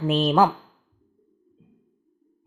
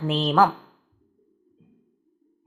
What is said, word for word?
നിയമം.